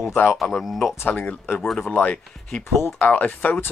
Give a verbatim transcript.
pulled out, and I'm not telling a, a word of a lie, he pulled out a photo